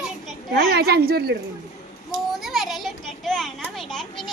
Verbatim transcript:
ഞാൻ അഞ്ചൂരിലിടുന്നു. മൂന്ന് വിരലിട്ടിട്ട് വേണം ഇടാൻ. പിന്നെ